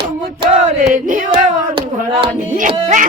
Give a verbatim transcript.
muchore niwe waruharaniye